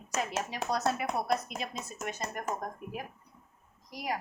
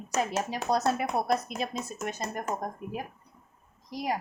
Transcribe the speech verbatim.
चलिए अपने पर्सन पे फोकस कीजिए, अपनी सिचुएशन पे फोकस कीजिए, ठीक है।